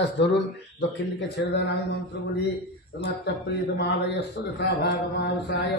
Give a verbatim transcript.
ধরুন দক্ষিণ দিকে ছেড়ে দেন। আমি মন্ত্র বলি তোমাত্তপ্রীতমালয়স্য যথা ভাগমাবসায়